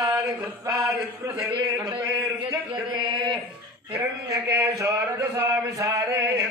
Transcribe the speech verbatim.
हिरण्यकेशोरजस्वामी सारे